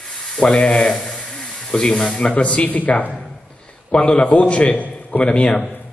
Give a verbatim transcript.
qual è così una, una classifica, quando la voce come la mia